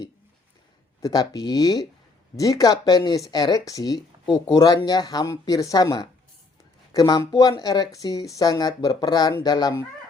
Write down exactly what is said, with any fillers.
Tetapi jika penis ereksi, ukurannya hampir sama. Kemampuan ereksi sangat berperan dalam